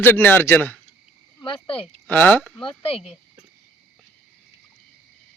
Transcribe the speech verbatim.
चटणी अर्चना मस्त आहे. हा मस्त आहे की